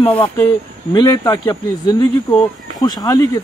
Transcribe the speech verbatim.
मौके मिले ताकि अपनी ज़िंदगी को खुशहाली के